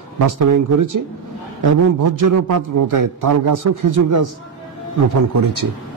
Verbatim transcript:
বাস্তবায়ন করেছি এবং ভোজ্যপাত রোধে তাল গাছ ও খেজুর গাছ রোপণ করেছি।